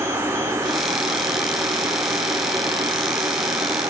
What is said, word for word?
(no speech)